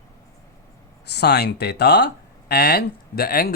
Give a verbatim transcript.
sine theta, and the angle